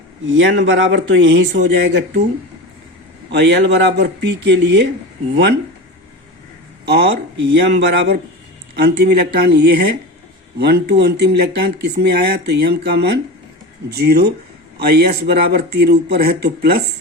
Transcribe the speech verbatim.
N बराबर तो यहीं से हो जाएगा टू और एल बराबर पी के लिए वन और एम बराबर अंतिम इलेक्ट्रॉन ये है वन टू अंतिम इलेक्ट्रॉन किस में आया तो एम का मान जीरो और एस बराबर तीर ऊपर है तो प्लस